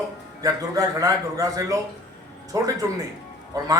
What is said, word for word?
या दुर्गा खड़ा है, दुर्गा से लो, छोटी चुन्नी और